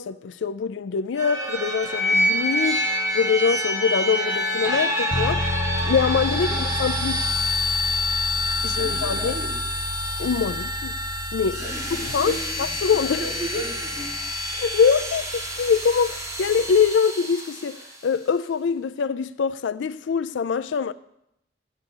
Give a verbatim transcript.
c'est au bout d'une demi-heure, pour des gens c'est au bout de dix minutes, pour des gens c'est au bout d'un nombre de kilomètres, tu vois. Mais à un moment donné, tu ne sens plus. Je jamais, moi non plus, mais souffrance par seconde. Mais oui, mais comment? Il y a les, les gens qui disent que c'est euh, euphorique de faire du sport, ça défoule, ça machin.